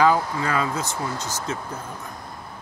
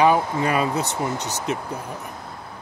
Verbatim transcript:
Out now, this one just dipped out.